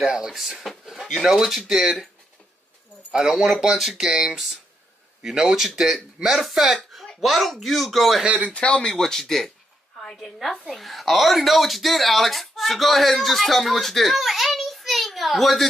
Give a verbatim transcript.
Alex, you know what you did. I don't want a bunch of games. You know what you did. Matter of fact, why don't you go ahead and tell me what you did? I did nothing. I already know what you did, Alex. So go ahead and just tell me what you did. I don't know anything. What did